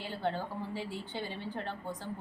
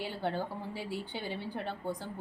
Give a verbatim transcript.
ఏళ్ళు గడవక ముందే దీక్ష విరమించడం కోసం